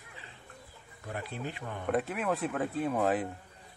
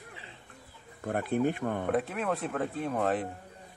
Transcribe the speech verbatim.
¿Por aquí mismo? Por aquí mismo, sí, por aquí mismo. Ahí.